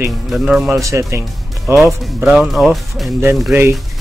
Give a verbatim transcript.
the normal setting, off, brown off, and then gray